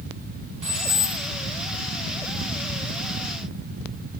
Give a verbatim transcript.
(no speech)